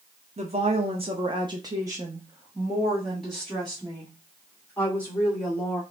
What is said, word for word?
The violence of her agitation more than distressed me. I was really alarmed.